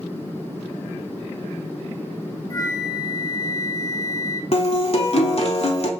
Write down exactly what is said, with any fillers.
(no speech)